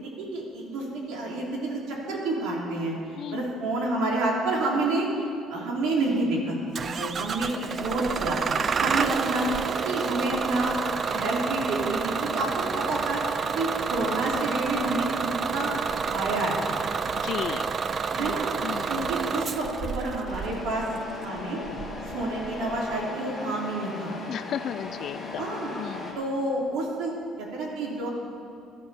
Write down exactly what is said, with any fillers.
देखिए ये एक-दूसरे के अ, इर्द-गिर्द चक्कर क्यों काटते हैं? मतलब हुँ। फ़ोन हमारे हाथ पर हमने अ, हमने नहीं देखा किसी को, हमने इग्नोर किया। हमें लगता है कि हमें अपना हेल्थ भी देखनी है क्योंकि आपको पता था कि कोरोना से रिलेटेड हमें कितना आया है, जी। है ना? क्योंकि उस वक़्त पर हमारे पास खाने, सोने की दवा शायद कोई काम ही नहीं था। जी, एकदम। हाँ, हुँ। तो उस कहते हैं ना कि जो